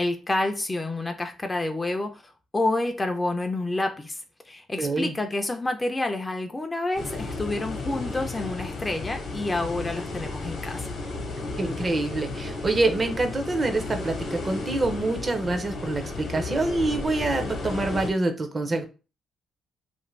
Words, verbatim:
el calcio en una cáscara de huevo o el carbono en un lápiz. Ok. Explica que esos materiales alguna vez estuvieron juntos en una estrella y ahora los tenemos en casa. Qué increíble. Oye, me encantó tener esta plática contigo. Muchas gracias por la explicación y voy a tomar varios de tus consejos.